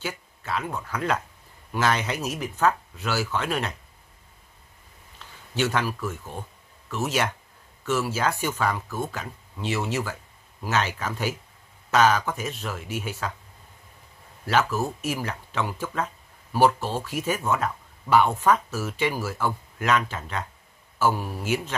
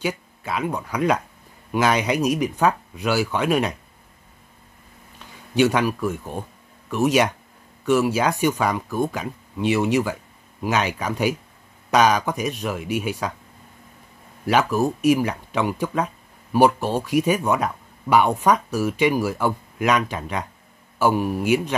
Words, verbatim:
chết cản bọn hắn lại. Ngài hãy nghĩ biện pháp rời khỏi nơi này. Dương Thanh cười khổ. Cửu gia, cường giả siêu phàm cửu cảnh nhiều như vậy, ngài cảm thấy ta có thể rời đi hay sao? Lão Cửu im lặng trong chốc lát, một cổ khí thế võ đạo bạo phát từ trên người ông lan tràn ra. Ông nghiến răng.